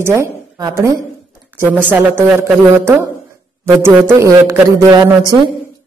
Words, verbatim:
जाए આપણે જે મસાલો તૈયાર કર્યો હતો વધ્યો હતો એ એડ કરી દેવાનો છે।